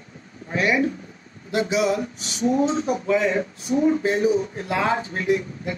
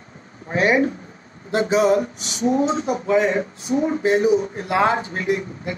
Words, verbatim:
And the girl showed the boy, showed Belu a large building that